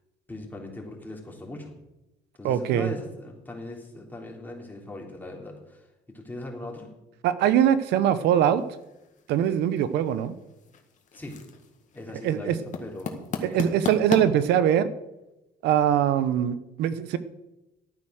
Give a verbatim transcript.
principalmente porque les costó mucho. Entonces, okay. es, también es también una de mis series favoritas, la verdad. ¿Y tú tienes alguna otra? Ah, hay una que se llama Fallout, también es de un videojuego, ¿no? Sí, esa sí es, la he visto, pero... Esa, esa la empecé a ver. Um, se,